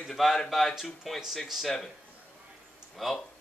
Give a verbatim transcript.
divided by two point six seven. Well,